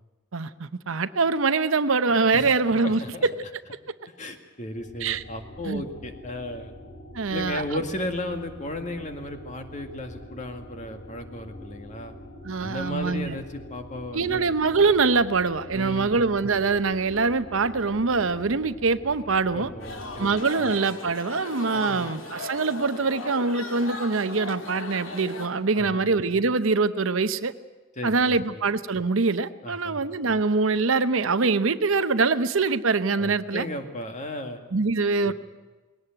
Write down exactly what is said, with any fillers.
பா பாட்டு அவரு மனைவி தான் பாடுவாங்க. வேற யார் பாட போறது? சரி, சரி. அப்போ ஓகே. அ ஆ. இல்லங்க ஒரு அப் சிலர்லாம் வந்து குழந்தைங்கள இந்த மாரி பாட்டு கிளாஸ்க்கு கூட அனுப்புற பழக்கம் இருக்கு இல்லைங்களா? ஆ அந்த மாதிரி ஆமாங்க. ஏதாச்சும் பாப்பாவ வந்து என்னுடைய மகளும் நல்லா பாடுவா. என்னோட ம். மகளும் வந்து அதாவது நாங்க எல்லாருமே பாட்டு ரொம்ப விரும்பி கேட்போம், பாடுவோம். ஓஹோ! சரி, மகளும் சரி. நல்லா பாடுவா. ம பசங்கள பொறுத்தவரைக்கும் அவங்களுக்கு வந்து கொஞ்சம் ஐயோ! நான் பாடுனா எப்படி இருக்கும்? அப்படிங்கிற மாரி ஒரு இருபது, இருபத்தொரு வயசு. சரி, அதனால சரி, இப்ப சரி. பாட சொல்ல முடியல. ஆனா ஆஹா. வந்து நாங்க மூணு எல்லாருமே அவ என் வீட்டுக்காரர் நல்லா விசில் அடிப்பாருங்க அந்த நேரத்துல. அடேங்கப்பா! ஆ. இது